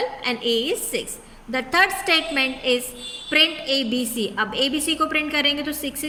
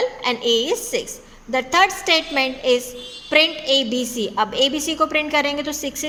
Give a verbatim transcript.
and A is six. The third statement is print A B C. अब A B C को print करेंगे तो six